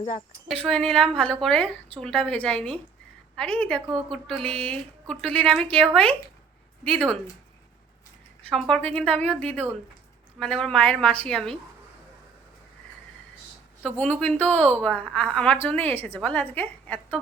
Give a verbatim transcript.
যাক, শুয়ে নিলাম ভালো করে, চুলটা ভেজাইনি। আরে দেখো কুট্টুলি, কুট্টুলির আমি কে হই? দিদুন সম্পর্কে, কিন্তু আমিও দিদুন, মানে আমার মায়ের মাসি আমি। তো বুনু কিন্তু আমার জন্যই এসেছে বল আজকে, এত